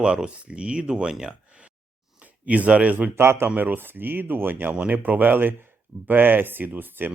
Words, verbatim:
розслідування. І за результатами розслідування вони провели бесіду з цими